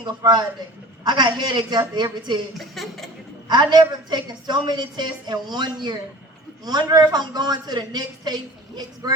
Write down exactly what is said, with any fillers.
single Friday. I got headaches after every test. I never taken so many tests in one year. Wonder if I'm going to the next tape, next grade.